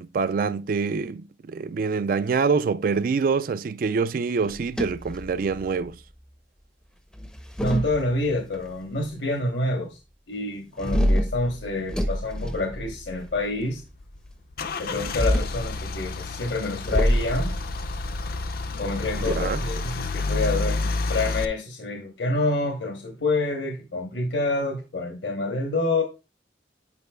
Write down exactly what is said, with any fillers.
parlante eh, vienen dañados o perdidos, así que yo sí o sí te recomendaría nuevos. No, toda la vida, pero no estoy pillando nuevos. Y con lo que estamos eh, pasando un poco la crisis en el país, le pregunté a las personas que, que pues, siempre me los traían, como me traen cosas que, que podía traerme eso, y se me dijo que no, que no se puede, que complicado, que con el tema del D O T.